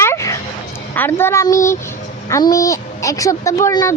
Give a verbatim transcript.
আর ধর আমি আমি এক সপ্তাহ পর না